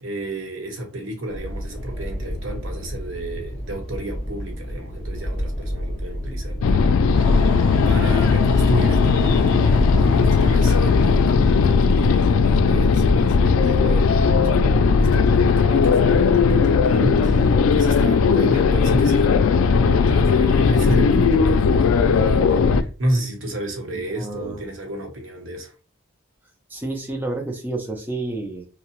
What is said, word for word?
eh, esa película, digamos, esa propiedad intelectual pasa a ser de, de autoría pública, digamos, entonces ya otras personas lo pueden utilizar para reconstruir. No sé si tú sabes sobre esto o tienes alguna opinión de eso. Sí, sí, la verdad que sí, o sea, sí.